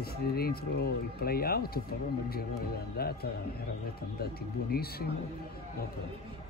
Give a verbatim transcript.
Siete dentro il play out, però nel girone d'andata eravate andati buonissimo, dopo